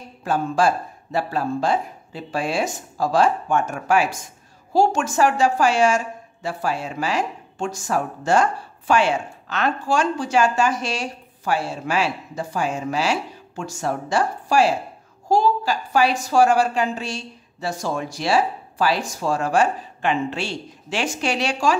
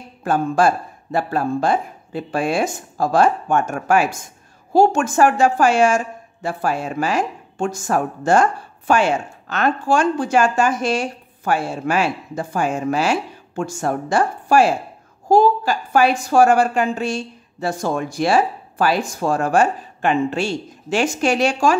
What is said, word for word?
Plumber. The plumber repairs our water pipes. Who puts out the fire? The fireman puts out the fire. आग कौन बुझाता है? Fireman. The fireman puts out the fire. Who fights for our country? The soldier fights for our country. देश के लिए कौन